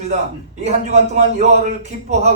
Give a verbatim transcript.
이 한 주간 동안 여호와를 기뻐하고